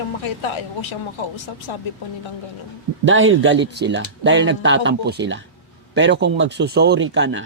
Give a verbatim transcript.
makita, ayaw ko siyang makausap, sabi po nilang gano'n. Dahil galit sila, dahil oh, nagtatampo opo. sila. Pero kung magsusorry ka na,